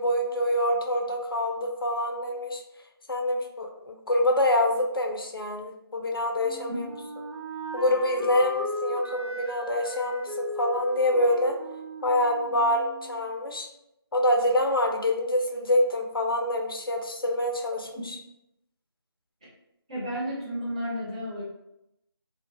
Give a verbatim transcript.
boyunca o yoğurt orada kaldı falan demiş. Sen demiş bu gruba da yazdık demiş yani. Bu binada yaşamıyor musun? Bu grubu izleyen misin yoksa bu binada yaşayan mısın falan diye böyle bayağı bir bağırıp çağırmış. O da acelem vardı gelince silecektim falan demiş. Yatıştırmaya çalışmış. Ya bence tüm bunlar neden oluyor